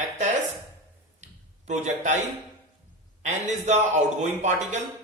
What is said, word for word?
act as projectile. N is the outgoing particle